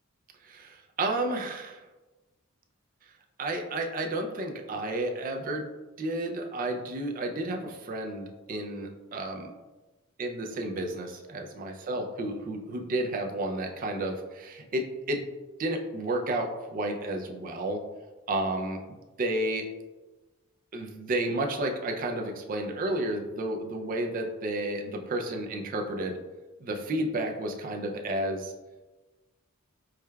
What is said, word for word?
Um, I I I don't think I ever did. I do I did have a friend in, um, in the same business as myself who who who did have one that kind of it it didn't work out quite as well. Um, they they much like I kind of explained earlier, the the way that they the person interpreted the feedback was kind of as